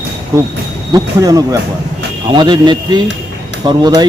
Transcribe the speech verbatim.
খুব দুঃখজনক ব্যাপার। আমাদের নেত্রী সর্বদাই